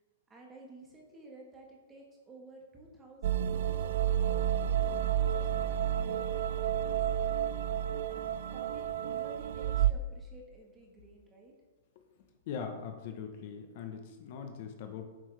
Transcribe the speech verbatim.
And I recently read that it takes over two thousand years farming really makes you appreciate every grain, right? Yeah, absolutely. And it's not just about